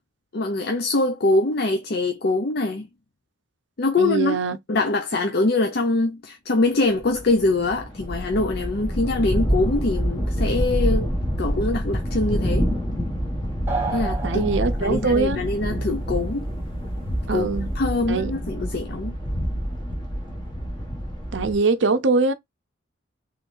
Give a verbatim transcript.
Mọi người ăn xôi cốm này, chè cốm này. Nó cũng Thì, nó ờ đặc đặc sản, kiểu như là, trong trong Bến Tre mà có cây dừa á, thì ngoài Hà Nội này, ừm, khi nhắc đến cốm thì sẽ, kiểu, cũng đặc đặc trưng như thế. Nên là Tại tự vì ở bà chỗ đi ra tui đây á bà nên, a, thử cốm. Cốm Ừ, nó thơm á, tại nó dẻo dẻo. Tại vì ở chỗ tui á